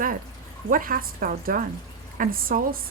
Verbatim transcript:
said, What hast thou done? And Saul